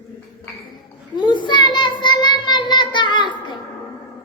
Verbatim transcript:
موسى عليه السلام لا تعسكر